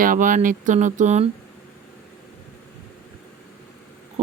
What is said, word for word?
আবার নিত্য নতুন